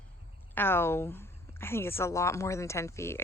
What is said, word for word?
Oh, I think it's a lot more than ten feet.